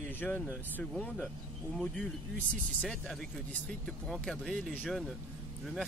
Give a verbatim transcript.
Les jeunes secondes au module U six U sept avec le district pour encadrer les jeunes le mercredi.